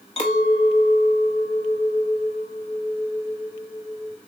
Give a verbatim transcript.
(no speech)